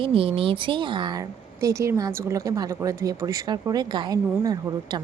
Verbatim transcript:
নিয়ে নিয়েছি আর পেটির মাছগুলোকে ভালো করে ধুয়ে পরিষ্কার করে গায়ে নুন আর হলুদটা